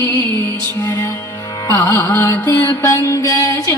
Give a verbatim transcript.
ഈശ്വര പാദപങ്കജ